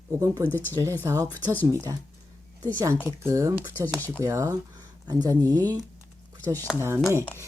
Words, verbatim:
오공 본드 칠을 해서 붙여줍니다. 뜨지 않게끔 붙여주시고요. 완전히 굳혀주신 다음에